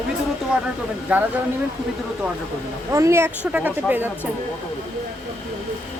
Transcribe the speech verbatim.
খুবই দ্রুত অর্ডার করবেন, যারা যারা নেবেন খুবই দ্রুত অর্ডার করবেন, অনলি একশো টাকাতে পেয়ে যাচ্ছেন।